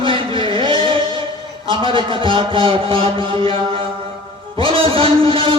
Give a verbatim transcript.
हमारे कथा का पाठ किया। बोलो संजय